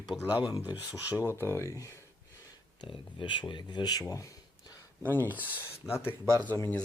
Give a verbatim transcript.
podlałem, wysuszyło to i tak wyszło jak wyszło. No nic, na tych bardzo mi nie